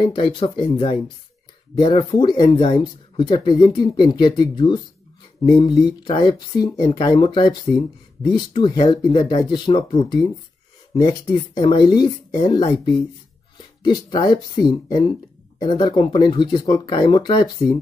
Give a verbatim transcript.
Types of enzymes. There are four enzymes which are present in pancreatic juice, namely trypsin and chymotrypsin. These two help in the digestion of proteins. Next is amylase and lipase. This trypsin and another component which is called chymotrypsin